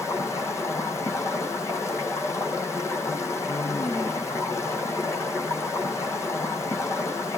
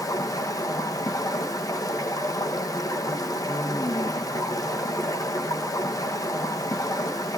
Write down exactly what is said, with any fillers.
(no speech)